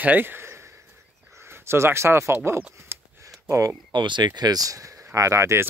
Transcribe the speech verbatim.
Okay. So as I started, I thought, well, well, obviously because I had ideas